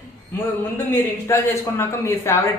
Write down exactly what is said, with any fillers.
ముందు మీరు ఇన్స్టాల్ చేసుకున్నాక మీ ఫేవరెట్